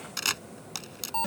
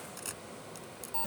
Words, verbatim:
(no speech)